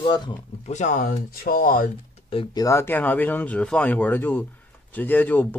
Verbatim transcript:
折腾，不像锹啊，呃，给它垫上卫生纸放一会儿，它就直接就不